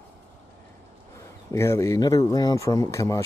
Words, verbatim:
We have another round from Camacho.